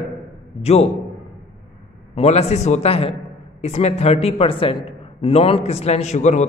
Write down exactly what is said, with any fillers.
जो मोलासिस होता है इसमें thirty percent non crystalline sugar होता है।